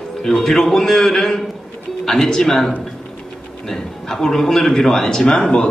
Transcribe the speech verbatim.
그리고 비록 오늘은 안 했지만 네 오늘은 비록 안 했지만 뭐